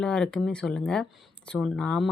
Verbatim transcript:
எல்லாருக்குமே சொல்லுங்கள். ஸோ நாம்